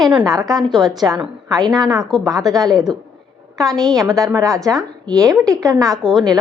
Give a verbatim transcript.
నేను నరకానికి వచ్చాను, అయినా నాకు బాధగా లేదు. కానీ యమధర్మరాజా, ఏమిటి ఇక్కడ నాకు నిల